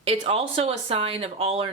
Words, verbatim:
It's also a sign of all or